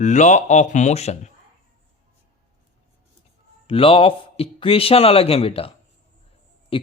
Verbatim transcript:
law of motion, law of equation अलग है बेटा,